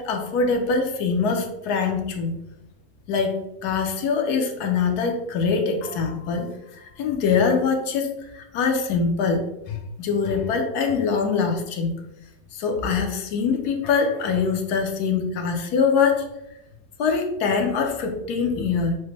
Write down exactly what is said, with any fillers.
Affordable famous brand too. Like Casio is another great example, and their watches are simple, durable, and long lasting. So I have seen people uh, use the same Casio watch for a ten or fifteen years.